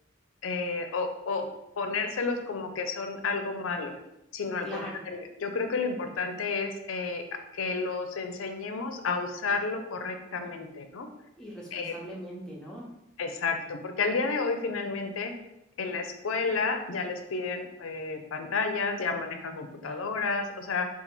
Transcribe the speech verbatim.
eh, o o ponérselos como que son algo malo, sino al Claro. contrario. Yo creo que lo importante es, eh, a que los enseñemos a usarlo correctamente, ¿no? Y Eh responsablemente, ¿no? Exacto, porque al día de hoy, finalmente, en la escuela ya les piden, eh, pantallas, ya manejan computadoras, o sea